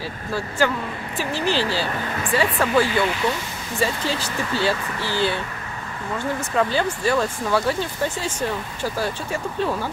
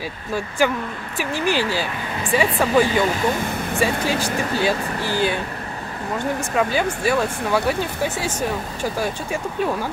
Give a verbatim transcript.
Но тем, тем не менее, взять с собой елку, взять клетчатый плед, и можно без проблем сделать новогоднюю фотосессию. Что-то что-то я туплю, надо